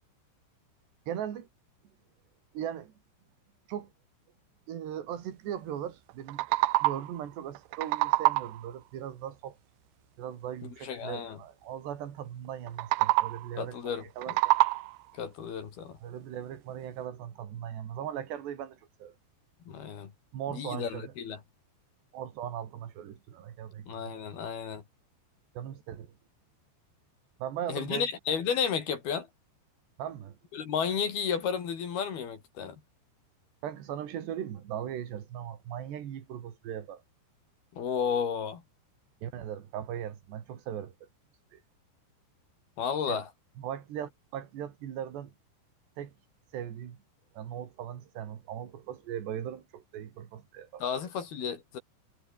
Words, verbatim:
Genelde yani çok e, asitli yapıyorlar. Benim gördüm, ben çok asitli olduğunu sevmiyorum. Böyle biraz daha soft, biraz daha yumuşak. Yumuşak, aynen. O zaten tadından yenmez. Öyle bir levrek Katılıyorum. yakalarsan, Katılıyorum sana. öyle bir levrek marı yakalarsan tadından yenmez. Ama lakardayı ben de çok severim. Aynen. Mor İyi soğan gider şöyle. rakıyla. Mor soğan altına şöyle üstüne lakardayı. Aynen aynen. Canım istedi. Ben bayağı Evde ne, evde ne yemek yapıyorsun? Ben mi? Böyle manyak iyi yaparım dediğin var mı yemek bir tane? Kanka sana bir şey söyleyeyim mi? Dalga geçersin ama manyak iyi kuru fasulye yaparım. Oo. Yemin ederim kafayı yersin. Ben çok severim kuru fasulyeyi. Valla. Bakliyat, bakliyat gillerden tek sevdiğim, yani nohut falan hiç sevmem. Ama kuru fasulyeye bayılırım. Çok da iyi kuru fasulye yaparım. Taze fasulye